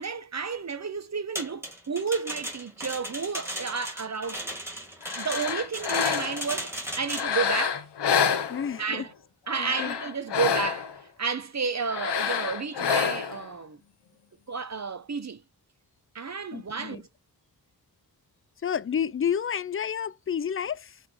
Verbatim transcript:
Then I never used to even look who is my teacher, who are around. The only thing in my mind was I need to go back and I, I need to just go back and stay, uh, you know, reach my um, co- uh, P G. And Okay. once, So, do do you enjoy your P G life?